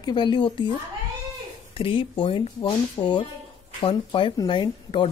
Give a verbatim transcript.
की वैल्यू होती है three point one four one five nine dot